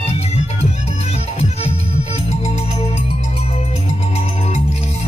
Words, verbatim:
(no speech)